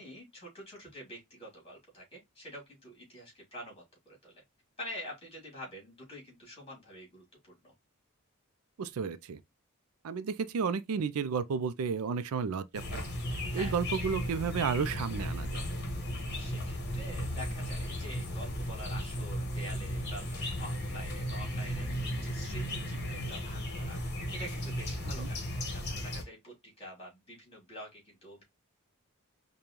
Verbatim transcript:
এই ছোট, ছোট যে ব্যক্তিগত গল্প থাকে সেটাও কিন্তু ইতিহাসকে প্রাণবন্ত করে তোলে। মানে আপনি যদি ভাবেন দুটোই কিন্তু সমানভাবেই গুরুত্বপূর্ণ। বুঝতে পেরেছি। আমি দেখেছি অনেকেই নিজের গল্প বলতে অনেক সময় লজ্জা পায়। এই গল্পগুলো কিভাবে আরো সামনে আনা যায়? সেক্ষেত্রে দেখা যায় যে গল্প বলার আসর, দেয়ালে বা অফলাইনে বা অনলাইনে যে স্মৃতিচিহ্নগুলা ভাগ করা, এটা কিন্তু বেশ ভালো কাজে দেয়। তাছাড়া দেখা যায় পত্রিকা বা বিভিন্ন ব্লগে কিন্তু